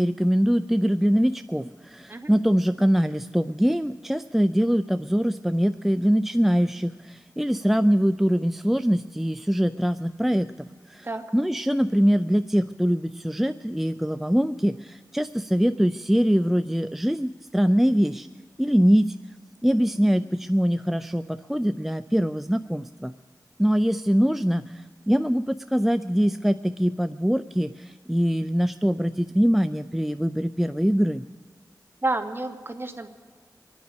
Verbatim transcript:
Рекомендуют игры для новичков. Uh-huh. На том же канале Stop Game часто делают обзоры с пометкой для начинающих или сравнивают уровень сложности и сюжет разных проектов. Так. Ну, еще, например, для тех, кто любит сюжет и головоломки, часто советуют серии вроде «Жизнь – странная вещь» или «Нить» и объясняют, почему они хорошо подходят для первого знакомства. Ну, а если нужно, я могу подсказать, где искать такие подборки и на что обратить внимание при выборе первой игры. Да, мне, конечно,